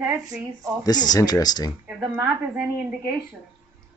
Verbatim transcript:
territories of this Ukraine. Is interesting. If the map is any indication,